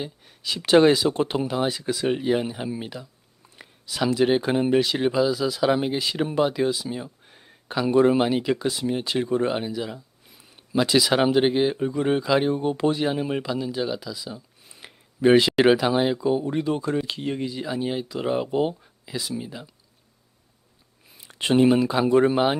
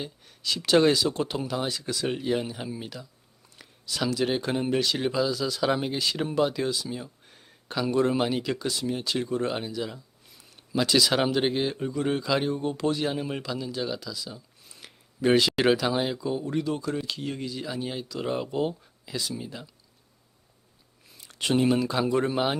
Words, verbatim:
십자가에서 고통당하실 것을 예언합니다. 삼 절에 그는 멸시를 받아서 사람에게 싫음바 되었으며 강고를 많이 겪었으며 질고를 아는 자라. 마치 사람들에게 얼굴을 가리우고 보지 않음을 받는 자 같아서 멸시를 당하였고 우리도 그를 기여기지 아니하였더라고 했습니다. 주님은 강고를 많이